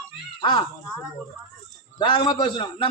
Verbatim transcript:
வேகமா பேசணும்.